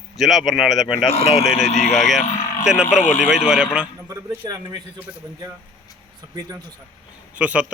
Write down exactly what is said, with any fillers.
ਜ਼ਿਲ੍ਹਾ ਬਰਨਾਲੇ ਦਾ ਪਿੰਡ ਆ, ਧਨੌਲੇ ਨਜ਼ਦੀਕ ਆ ਗਿਆ। ਤੇ ਨੰਬਰ ਬੋਲੀ ਬਾਈ ਦੁਬਾਰੇ ਆਪਣਾ। ਨੰਬਰ ਵੀਰੇ ਚੁਰਾਨਵੇਂ ਛੇ ਸੌ ਪਚਵੰਜਾ ਛੱਬੀ ਤਿੰਨ ਸੌ ਸੱਠ। ਸੋ ਸੱਤਰ